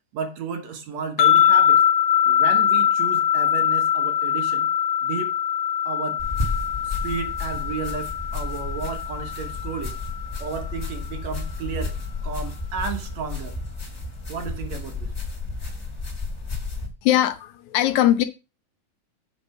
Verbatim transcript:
but throughout a small daily habits. When we choose awareness, our addition, deep our speed and real life, our war constant scrolling, overthinking become clear, calm, and stronger. What do you think about this? Yeah, I'll complete.